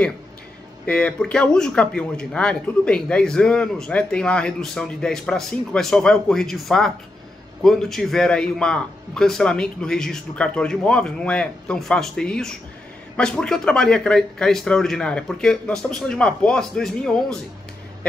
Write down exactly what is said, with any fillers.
É, porque a uso capião ordinária, tudo bem, dez anos, né, tem lá a redução de dez para cinco, mas só vai ocorrer de fato quando tiver aí uma, um cancelamento no registro do cartório de imóveis, não é tão fácil ter isso. Mas por que eu trabalhei a C R E extraordinária? Porque nós estamos falando de uma posse de dois mil e onze.